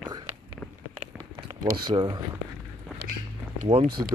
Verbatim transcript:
was uh, once a